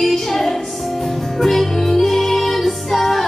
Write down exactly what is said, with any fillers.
written in the stars.